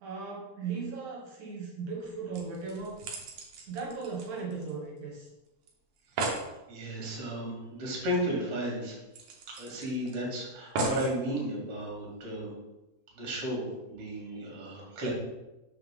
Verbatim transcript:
Uh, Lisa sees Bigfoot or whatever. That was a fun episode, I guess. Yes, um, the Springfield Files. Uh, see, that's what I mean about uh, the show being uh, clip.